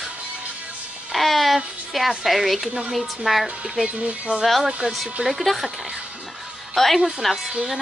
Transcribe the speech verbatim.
Uh, ja, verder weet ik het nog niet. Maar ik weet in ieder geval wel dat ik een superleuke dag ga krijgen vandaag. Oh, en ik moet vanavond vliegen.